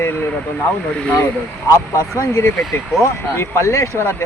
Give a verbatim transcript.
ನಾವು ನೋಡಿದ್ದೀವಿ. ಆ ಬಸವನಗಿರಿ ಬೆಟ್ಟಕ್ಕೂ ಈ ಪಲ್ಲೇಶ್ವರ